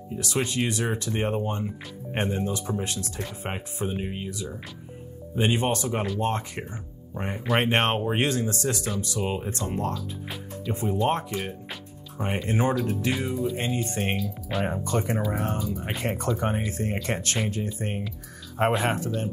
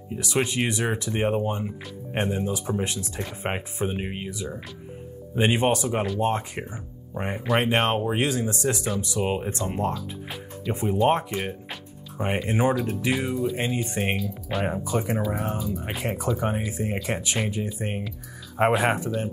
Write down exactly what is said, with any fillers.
you switch user to the other one, and then those permissions take effect for the new user. Then you've also got a lock here, right? Right now we're using the system, so it's unlocked. If we lock it, right, in order to do anything, right, I'm clicking around, I can't click on anything, I can't change anything. I would have to then